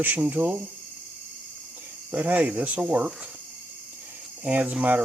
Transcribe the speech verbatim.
pushing tool. But hey, this will work. And as a matter